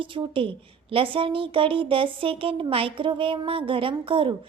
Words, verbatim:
છૂટે. લસણની કળી દસ સેકન્ડ માઇક્રોવેવમાં ગરમ કરું.